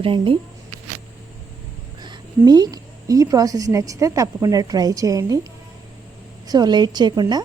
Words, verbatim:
చూడండి. మీ ఈ ప్రాసెస్ నచ్చితే తప్పకుండా ట్రై చేయండి. సో లేట్ చేయకుండా